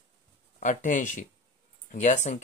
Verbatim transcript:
अठ्ठ्याऐंशी या संख्ये